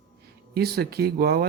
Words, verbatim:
Isso aqui é igual a